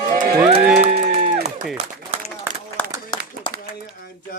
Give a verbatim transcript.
Hey.